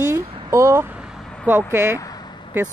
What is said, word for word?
e ou qualquer pessoa.